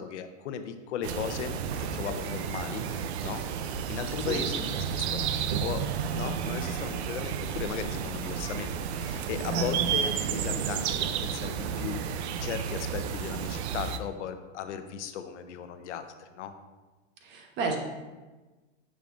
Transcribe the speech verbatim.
che alcune piccole cose che trovavo normali, no, in altri paesi non esistono, o no, non esistono completamente, oppure magari si fanno diversamente. E a volte mi capita anche di apprezzare di più certi aspetti della mia città dopo aver visto come vivono gli altri, no? Beh,